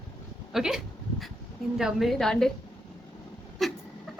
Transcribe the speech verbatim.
okay എൻ്റെ അമ്മേ ദാണ്ടേ